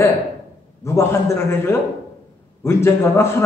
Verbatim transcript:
누가 환대를 해줘요? 언젠가는 하나